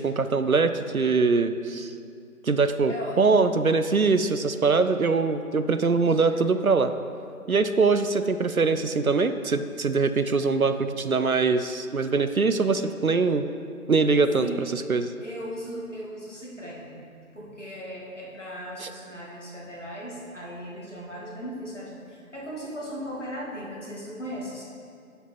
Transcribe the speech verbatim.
com cartão Black que, que dá, tipo, ponto, benefício, essas paradas, eu, eu pretendo mudar tudo pra lá. E aí, tipo, hoje você tem preferência assim também? Você, você de repente usa um banco que te dá mais, mais benefício ou você nem, nem liga tanto pra essas coisas? Eu uso, eu uso o Sicredi, porque é para os funcionários federais, aí eles dão vários benefícios. É como se fosse uma cooperativa, não sei se tu conheces.